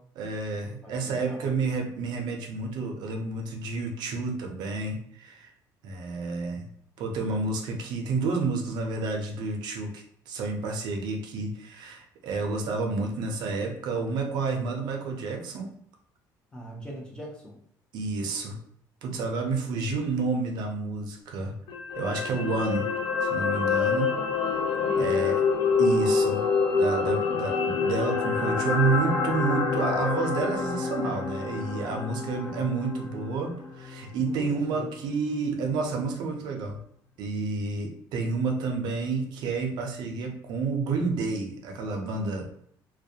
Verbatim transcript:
É, essa época me, re- me remete muito, eu lembro muito de U dois também. É, pô, tem uma música que, tem duas músicas na verdade do U dois que são em parceria que é, eu gostava muito nessa época. Uma é com a irmã do Michael Jackson. A Janet Jackson. Isso. Putz, agora me fugiu o nome da música. Eu acho que é One, se eu não me engano. É, isso. Da, da, da- dela com o U dois é muito, muito. A, a voz dela é sensacional, né? E a música é, é muito boa. E tem uma que. é- Nossa, a música é muito legal. E tem uma também que é em parceria com o Green Day, aquela banda.